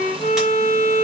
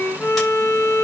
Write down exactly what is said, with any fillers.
(no speech)